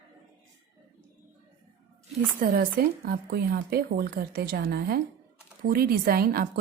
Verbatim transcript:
इस तरह से आपको यहाँ पे होल करते जाना है। पूरी डिज़ाइन आपको